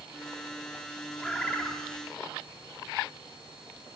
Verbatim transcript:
(no speech)